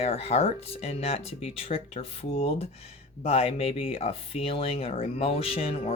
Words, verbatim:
our hearts and not to be tricked or fooled by maybe a feeling or emotion or